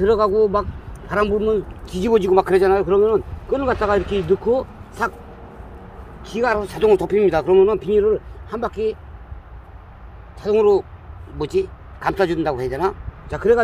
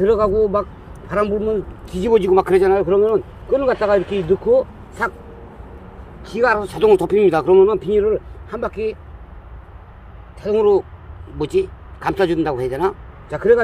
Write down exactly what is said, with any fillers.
들어가고 막 바람 불면 뒤집어지고 막 그러잖아요. 그러면은 끈을 갖다가 이렇게 넣고 싹 지가 알아서 자동으로 덮입니다. 그러면은 비닐을 한 바퀴 자동으로 뭐지 감싸준다고 해야 되나? 자, 그래가지고